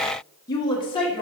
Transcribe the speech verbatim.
You will excite your